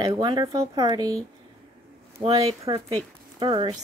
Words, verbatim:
a wonderful party. What a perfect verse.